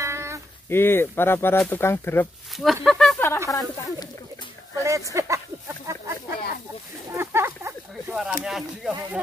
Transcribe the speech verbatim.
I para-para tukang derep. Para-para tukang derep. Pelecehan. Suaranya anjing.